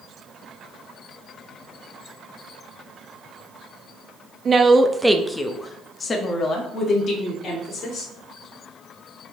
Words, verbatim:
No, thank you, said Marilla with indignant emphasis.